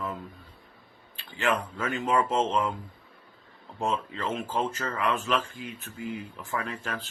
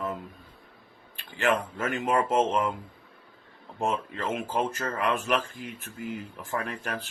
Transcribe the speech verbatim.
Um, yeah, learning more about um about your own culture. I was lucky to be a fine art dancer.